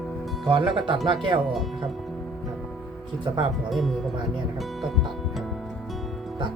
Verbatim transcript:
ถอนแล้วก็ตัดรากแก้วออกนะครับคิดสภาพหัวด้วยมือประมาณนี้นะครับก็ตัด